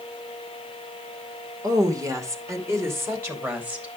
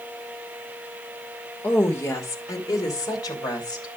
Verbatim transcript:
Oh, yes, and it is such a rest.